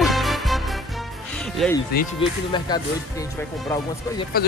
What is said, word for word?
E é isso, a gente veio aqui no mercado hoje porque a gente vai comprar algumas coisas, fazer